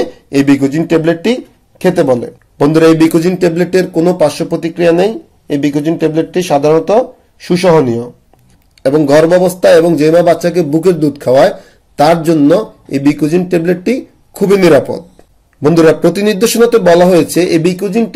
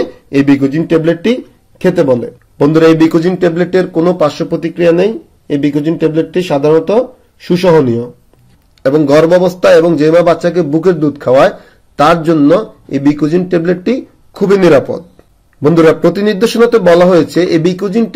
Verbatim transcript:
এই বিকোজিন ট্যাবলেটটি খেতে বলে। বন্ধুরা, এই বিকোজিন ট্যাবলেটের কোনো পার্শ্ব প্রতিক্রিয়া নেই। এই বিকোজিন ট্যাবলেটটি সাধারণত সুসহনীয় এবং গর্ভাবস্থায় এবং যে মা বাচ্চাকে বুকের দুধ খাওয়ায় তার জন্য এই বিকোজিন ট্যাবলেটটি খুবই নিরাপদ। বন্ধুরা, প্রতি নির্দেশনাতে বলা হয়েছে এই বিকোজিন